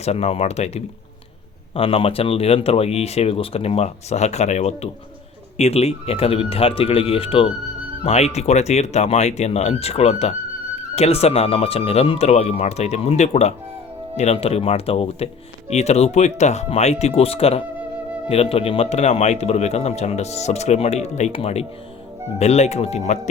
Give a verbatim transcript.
Sir ನಾವು ಮಾಡ್ತಾಯಿದ್ದೀವಿ. ನಮ್ಮ ಚಾನಲ್ ನಿರಂತರವಾಗಿ ಈ ಸೇವೆಗೋಸ್ಕರ ನಿಮ್ಮ ಸಹಕಾರ ಯಾವತ್ತು ಇರಲಿ. ಯಾಕಂದರೆ ವಿದ್ಯಾರ್ಥಿಗಳಿಗೆ ಎಷ್ಟೋ ಮಾಹಿತಿ ಕೊರತೆ ಇರ್ತಾ ಮಾಹಿತಿಯನ್ನು ಹಂಚಿಕೊಳ್ಳುವಂಥ ಕೆಲಸನ ನಮ್ಮ ಚಾನಲ್ ನಿರಂತರವಾಗಿ ಮಾಡ್ತಾಯಿದೆ, ಮುಂದೆ ಕೂಡ ನಿರಂತರವಾಗಿ ಮಾಡ್ತಾ ಹೋಗುತ್ತೆ. ಈ ಥರದ ಉಪಯುಕ್ತ ಮಾಹಿತಿಗೋಸ್ಕರ ನಿರಂತರವಾಗಿ ನಿಮ್ಮ ಹತ್ರನೇ ಆ ಮಾಹಿತಿ ಬರಬೇಕಂದ್ರೆ ನಮ್ಮ ಚಾನಲ್ ಸಬ್ಸ್ಕ್ರೈಬ್ ಮಾಡಿ, ಲೈಕ್ ಮಾಡಿ, ಬೆಲ್ ಐಕನ್ ಒತ್ತಿ. ಮತ್ತೆ